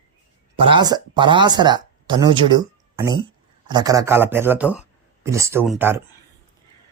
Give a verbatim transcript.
పరాశ పరాశర తనూజుడు అని రకరకాల పేర్లతో పిలుస్తూ ఉంటారు.